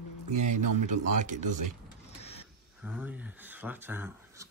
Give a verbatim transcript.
Yeah, he normally doesn't like it, does he? Oh yes, flat out.